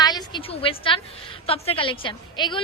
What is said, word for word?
Stylish কিছু western টপসের collection. এগুলো